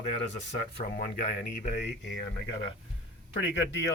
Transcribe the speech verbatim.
that as a set from one guy on eBay, and I got a pretty good deal.